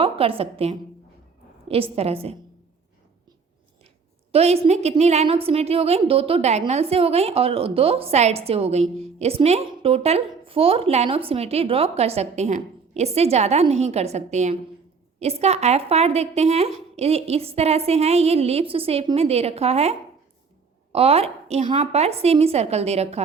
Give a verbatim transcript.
कर सकते हैं इस तरह से। तो इसमें कितनी लाइन ऑफ सिमेट्री हो गई, दो तो डायगोनल से हो गई और दो साइड से हो गई। इसमें total four line of symmetry draw कर सकते हैं, इससे ज़्यादा नहीं कर सकते हैं। इसका एफ पार्ट देखते हैं, इस तरह से है, ये लिप्स शेप में दे रखा है और यहाँ पर सेमी सर्कल दे रखा है।